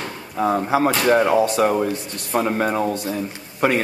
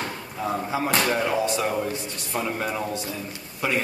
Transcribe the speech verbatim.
Um, how much of that also is just fundamentals and putting